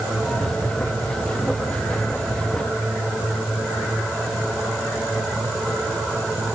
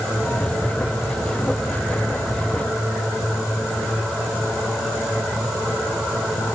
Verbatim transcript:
(no speech)